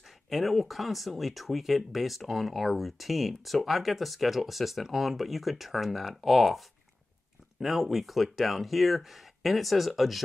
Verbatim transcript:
and it will constantly tweak it based on our routine. So I've got the schedule assistant on, but you could turn that off. Now we click down here and it says adjust